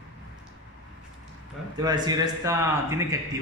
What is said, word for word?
Te va a decir, esta tiene que activar.